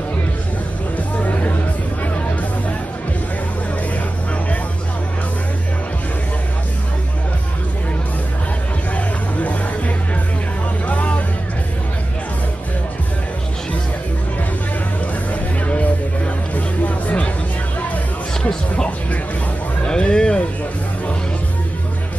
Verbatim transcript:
So small. That is.